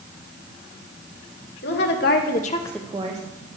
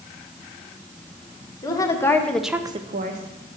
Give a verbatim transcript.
You'll have a guard for the trucks, of course.